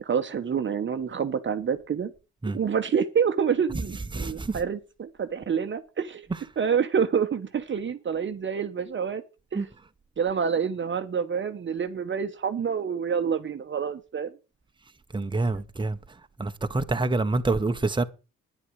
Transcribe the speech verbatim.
خلاص حفظونا يعني، نقعد نخبط على الباب كده مم. وفاتحين الحارس فاتح لنا فاهم؟ داخلين طالعين زي البشوات كلام على ايه النهارده فاهم، نلم باقي اصحابنا ويلا بينا خلاص فاهم. كان جامد جامد. انا افتكرت حاجه لما انت بتقول في سبت